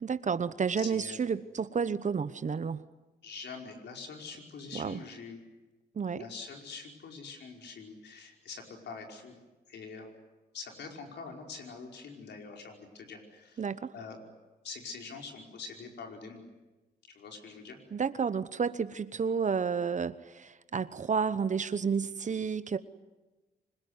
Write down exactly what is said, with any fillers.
D'accord, donc tu as jamais C'est, su le heu pourquoi du comment, finalement? Jamais. La seule supposition Waouh! que j'ai eue, la Ouais. seule supposition que j'ai eue et ça peut paraître fou et heu, ça peut être encore un autre scénario de film d'ailleurs, j'ai envie de te dire, D'accord. heu, c'est que ces gens sont possédés par le démon. Tu vois ce que je veux dire? D'accord, donc toi, tu es plutôt, heu, à croire en des choses mystiques,